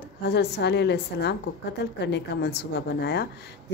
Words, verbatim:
हज़रत सालेह अलैहिस्सलाम को कत्ल करने का मंसूबा बनाया।